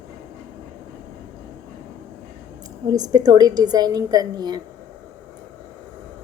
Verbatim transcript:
और इस पे थोड़ी डिज़ाइनिंग करनी है।